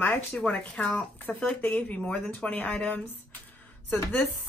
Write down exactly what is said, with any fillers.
I actually want to count because I feel like they gave me more than twenty items. So this